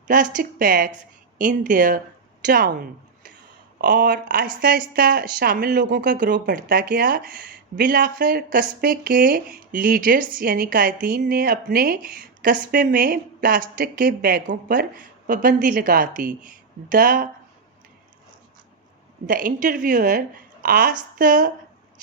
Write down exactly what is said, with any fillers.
plastic bags in their town. और आहिस्ता आहिस्ता शामिल लोगों का ग्रुप बढ़ता गया। बिलाखिर कस्बे के लीडर्स यानी कायदीन ने अपने कस्बे में प्लास्टिक के बैगों पर पाबंदी लगा दी। The the interviewer asked the